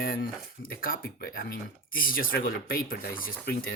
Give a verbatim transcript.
And the copy, I mean, this is just regular paper that is just printed.